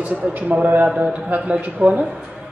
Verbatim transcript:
ሰጠችው ማብራሪያ ተከታትላችሁ ከሆነ